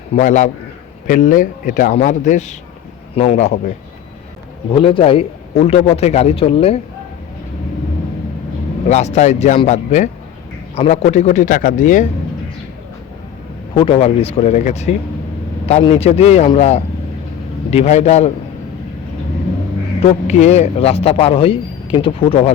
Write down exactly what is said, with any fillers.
ময়লা ফেললে এটা আমার দেশ, নোংরা হবে। ভুলে যাই উল্টো পথে গাড়ি চললে রাস্তায় জ্যাম বাঁধবে। আমরা কোটি কোটি টাকা দিয়ে ফুট ওভারব্রিজ করে রেখেছি, তার নিচে দিয়েই আমরা ডিভাইডার টপকিয়ে রাস্তা পার হই, কিন্তু ফুট ওভার